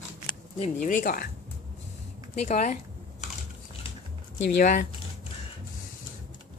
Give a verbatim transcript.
要唔要呢個啊？呢個咧要唔要啊？